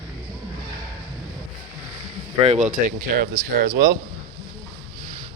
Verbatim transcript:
Very well taken care of, this car as well.